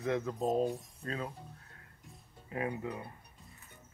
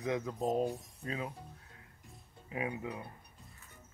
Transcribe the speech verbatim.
as a ball, you know, and uh,